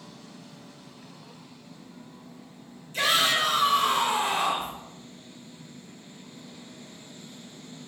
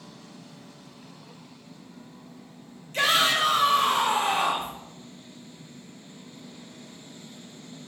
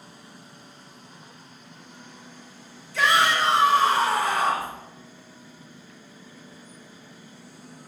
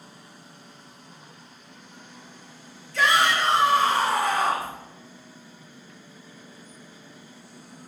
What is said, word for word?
(no speech)